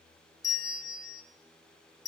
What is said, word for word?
(no speech)